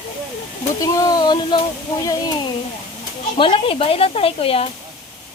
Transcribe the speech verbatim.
Buti nga, ano lang kuya eh. Malaki ba? Ilan tayo kuya?